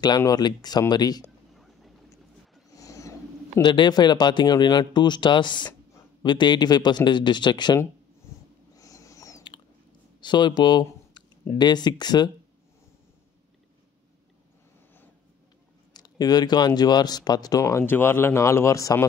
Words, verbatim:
Clan War League summary. இந்த டே ஃபைவ்ல பார்த்தீங்க அப்படின்னா two stars with eighty five percentage destruction. So இப்போது டே சிக்ஸு இது வரைக்கும் அஞ்சு வார்ஸ் பார்த்துட்டோம். அஞ்சு வாரில் நாலு வார் செம